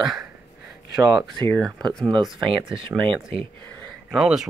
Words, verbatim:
shocks here. Put some of those fancy schmancy. And all this